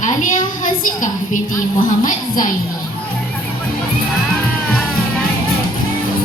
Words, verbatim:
Alia Hazikah binti Muhammad Zaini.